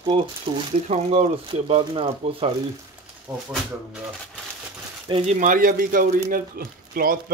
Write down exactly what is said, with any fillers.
को सूट दिखाऊंगा और उसके बाद मैं आपको साड़ी ओपन करूंगा। ये जी मारिया बी का ओरिजिनल क्लॉथ